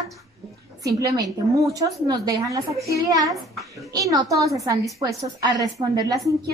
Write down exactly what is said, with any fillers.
Simplemente muchos nos dejan las actividades y no todos están dispuestos a responder las inquietudes